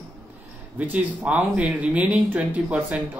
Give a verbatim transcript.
which is found in remaining twenty percent